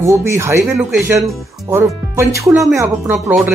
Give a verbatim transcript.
वो भी highway location, और पंचकुला में आप अपना प्लॉट